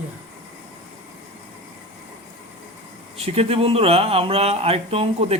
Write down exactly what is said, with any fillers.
শিক্ষার্থী বন্ধুরা, আমরা আরেকটা অঙ্ক